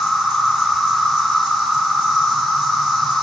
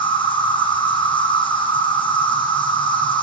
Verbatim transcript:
(no speech)